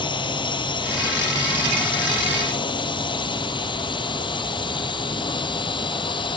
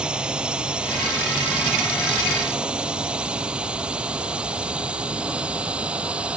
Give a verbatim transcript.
(no speech)